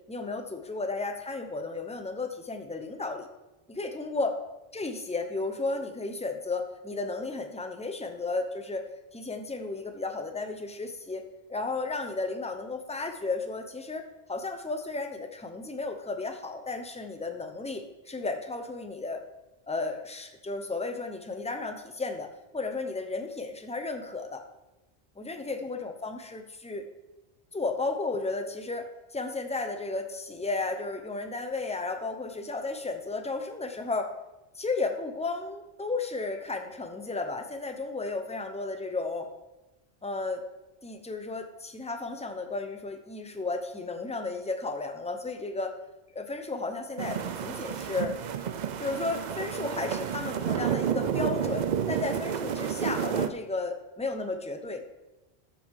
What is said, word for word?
你有没有组织过大家参与活动，有没有能够体现你的领导力。你可以通过这些，比如说你可以选择你的能力很强，你可以选择就是提前进入一个比较好的单位去实习，然后让你的领导能够发觉说，其实好像说虽然你的成绩没有特别好，但是你的能力是远超出于你的呃，就是所谓说你成绩单上体现的，或者说你的人品是他认可的。我觉得你可以通过这种方式去做，包括我觉得其实像现在的这个企业啊，就是用人单位啊，然后包括学校在选择招生的时候，其实也不光都是看成绩了吧。现在中国也有非常多的这种呃地就是说其他方向的关于说艺术啊体能上的一些考量了，所以这个分数好像现在也不仅仅是就是说分数还是他们衡量的一个标准，但在分数之下好像这个没有那么绝对。